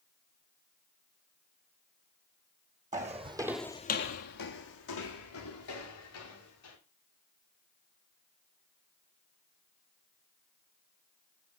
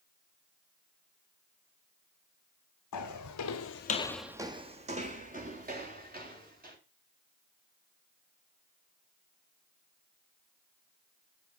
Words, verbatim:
(no speech)